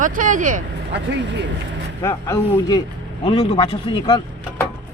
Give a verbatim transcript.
맞춰야지. 맞춰야지. 자, 아유 이제 어느 정도 맞췄으니까